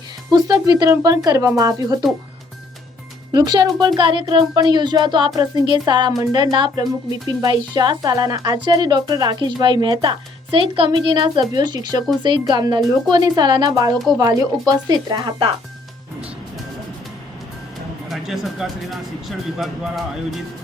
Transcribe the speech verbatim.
પુસ્તક વિતરણ પણ કરવામાં આવ્યું હતું. વૃક્ષારોપણ કાર્યક્રમ પણ યોજાયો. આ પ્રસંગે શાળા મંડળના પ્રમુખ બિપિનભાઈ શાહ, શાળાના આચાર્ય ડોક્ટર રાકેશભાઈ મહેતા સહિત કમિટીના સભ્યો, શિક્ષકો સહિત ગામના લોકો અને શાળાના બાળકો વાલીઓ ઉપસ્થિત રહ્યા હતા. રાજ્ય સરકારશ્રીના શિક્ષણ વિભાગ દ્વારા આયોજિત